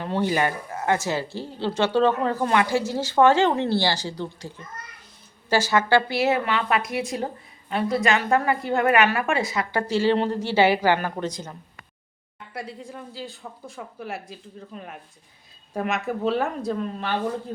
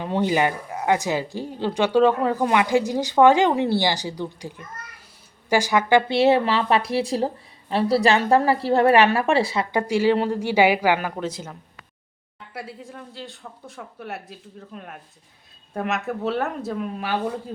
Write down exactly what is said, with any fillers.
মহিলার আছে আর কি, যত রকম এরকম মাঠের জিনিস পাওয়া যায় উনি নিয়ে আসে দূর থেকে। তা শাকটা পেয়ে মা পাঠিয়েছিল, আমি তো জানতাম না কিভাবে রান্না করে, শাকটা তেলের মধ্যে দিয়ে ডাইরেক্ট রান্না করেছিলাম। শাকটা দেখেছিলাম যে শক্ত শক্ত লাগছে, একটু কীরকম লাগছে, তা মাকে বললাম যে মা বলো কি